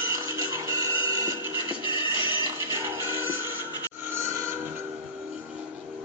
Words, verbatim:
(no speech)